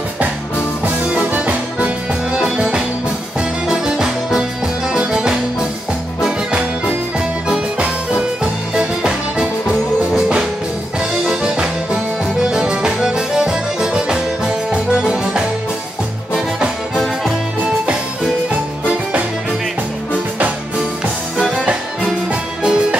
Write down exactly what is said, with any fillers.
(no speech)